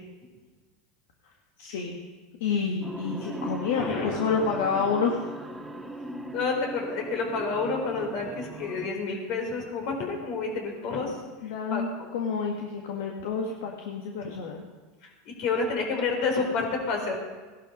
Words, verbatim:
Sí, y, y se comía, porque eso lo pagaba uno. No, te acuerdas de que lo pagaba uno con los tanques, que diez mil pesos, ¿como cuánto era? Como veinte mil pesos. Daban como veinticinco mil pesos para quince personas. Y que uno tenía que poner de su parte para hacer